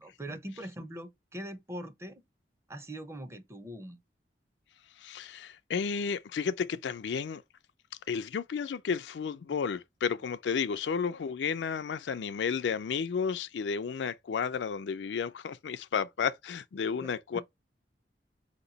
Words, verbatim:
¿no? Pero a ti, por ejemplo, ¿qué deporte ha sido como que tu boom? Eh, fíjate que también el yo pienso que el fútbol, pero como te digo, solo jugué nada más a nivel de amigos y de una cuadra donde vivía con mis papás, de una cuadra